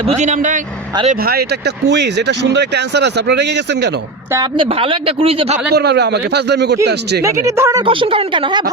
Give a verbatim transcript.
বুঝি না আমরা। আরে ভাই এটা একটা কুইজ, এটা সুন্দর একটা অ্যানসার আছে, আপনারা রেগে গেছেন কেন? তা আপনি ভালো একটা কুইজে ভালো করে আমাকে ফাজলামি করতে আসছে, নেগেটিভ ধরনের কোশ্চেন করেন কেন? হ্যাঁ